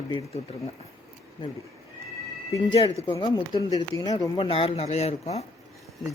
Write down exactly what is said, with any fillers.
இப்படி எடுத்து விட்ருங்க. இப்படி பிஞ்சாக எடுத்துக்கோங்க. முத்துனது எடுத்திங்கன்னா ரொம்ப நார் நிறையா இருக்கும்.